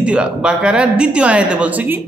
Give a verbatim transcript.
দ্বিতীয় বাকারার দ্বিতীয় আয়াতে বলছে কি